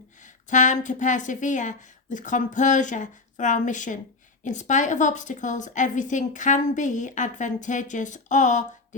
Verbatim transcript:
Time to persevere with composure for our mission. In spite of obstacles, everything can be advantageous or